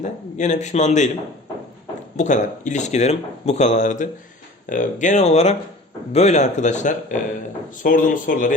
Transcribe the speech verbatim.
Yine pişman değilim. Bu kadar. İlişkilerim bu kadardı. Genel olarak böyle arkadaşlar. Sorduğunuz soruları